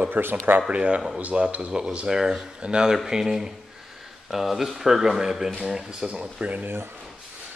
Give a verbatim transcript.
The personal property act, what was left was what was there. And now they're painting, uh, this pergola may have been here. This doesn't look brand new.